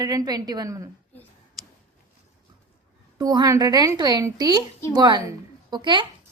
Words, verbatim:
Hundred twenty one म्हणून two hundred twenty one. Okay.